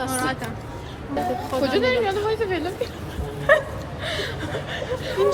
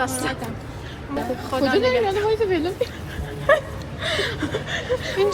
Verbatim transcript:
Zaten. Koca da yemiyordum, hadi benim.